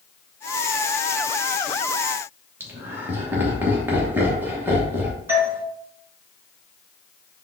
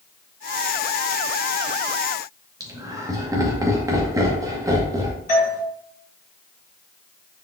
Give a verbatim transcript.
(no speech)